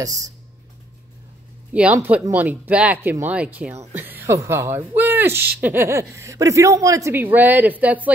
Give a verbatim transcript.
Yes. Yeah, I'm putting money back in my account. Oh, I wish. But if you don't want it to be red, if that's like